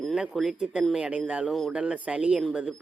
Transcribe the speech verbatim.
என்ன குளிர்ச்சித்தன்மை அடைந்தாலும் உடல்ல சளி என்பது